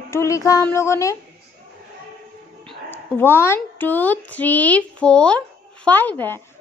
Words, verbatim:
to लिखा हम लोगों ने, one two three four five है